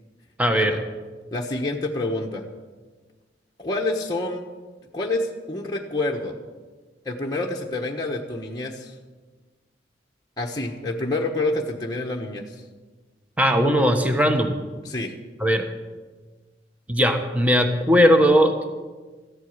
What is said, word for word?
A ver, La siguiente pregunta. ¿Cuáles son, cuál es un recuerdo? El primero que se te venga de tu niñez. Así, el primer recuerdo que se te viene de la niñez. ah, uno así random. Sí. A ver, ya, me acuerdo.